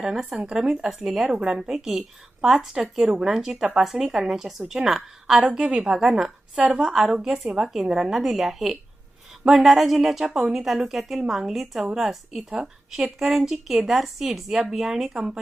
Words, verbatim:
विषाणूने संक्रमित असलेल्या रुग्णांपैकी पाच टक्के रुग्णांची तपासणी करण्याच्या सूचना आरोग्य विभागाने सर्व आरोग्य सेवा केंद्रांना दिल्या आहे। भंडारा जिल्ह्याच्या पवनी तालुक्यातील मांगली चौरास इथं शेतकऱ्यांची केदार सीड्स या बियाणे कंपनी